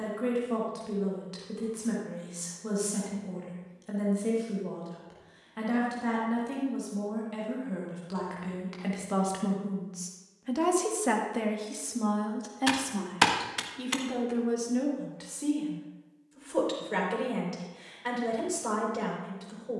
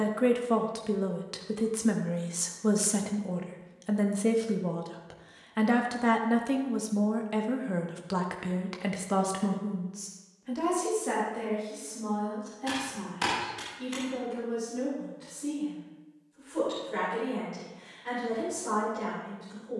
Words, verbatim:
That great vault below it, with its memories, was set in order, and then safely walled up, and after that nothing was more ever heard of Blackbeard and his lost Mohoons. And as he sat there he smiled and smiled, even though there was no one to see him. The foot of Raggedy Andy, and let him slide down into the hole